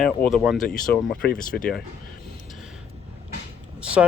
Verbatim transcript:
or the ones that you saw in my previous video. So